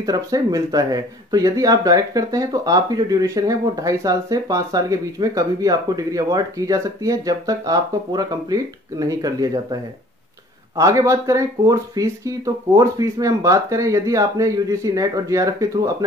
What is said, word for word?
तरफ से मिलता है। तो यदि आप डायरेक्ट करते हैं तो आपकी जो ड्यूरेशन है वो ढाई साल से पांच साल के बीच में कभी भी आपको डिग्री अवार्ड की जा सकती है, जब तक आपका पूरा कंप्लीट नहीं कर लिया जाता है। आगे बात करें कोर्स फीस की, तो कोर्स फीस में हम बात करें यदि आपने यूजीसी नेट और जीआरएफ के थ्रू अपना